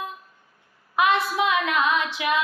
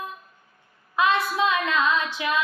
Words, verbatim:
आसमानाच्या